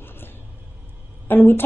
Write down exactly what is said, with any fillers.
And we